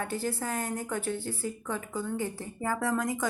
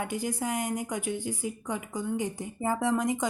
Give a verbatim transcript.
वाटीच्या सहाय्याने कचोरीचे seat cut करून घेते. याप्रमाणे